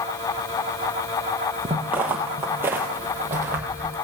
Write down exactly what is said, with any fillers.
(no speech)